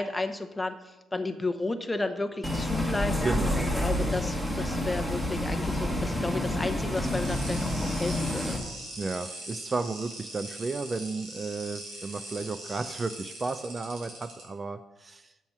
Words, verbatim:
einzuplanen, wann die Bürotür dann wirklich zubleibt. Genau. Ich glaube, das, das wäre wirklich eigentlich so, das glaube ich, das Einzige, was mir dann vielleicht auch noch helfen würde. Ja, ist zwar womöglich dann schwer, wenn, äh, wenn man vielleicht auch gerade wirklich Spaß an der Arbeit hat, aber